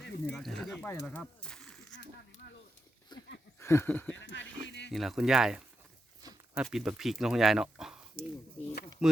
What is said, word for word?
นี่แหละคุณยายมาปิดบักพริกน้องคุณยายเนาะมือ